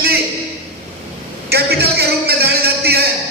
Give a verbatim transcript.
Capital के रूप में जानी जाती है।